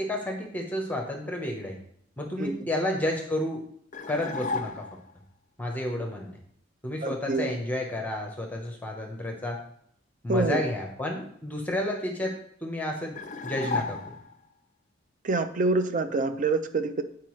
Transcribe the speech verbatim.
प्रत्येकासाठी त्याचं स्वातंत्र्य वेगळं आहे. मग तुम्ही हं. त्याला जज करू करत बसू नका फक्त. माझं एवढं म्हणणं आहे. तुम्ही स्वतःचा अगदी. एन्जॉय करा, स्वतःच्या स्वातंत्र्याचा मजा हो. घ्या. पण दुसऱ्याला त्याच्यात तुम्ही असं जज नका करू. ते आपल्यावरच राहतं. आपल्यालाच कधी-कधी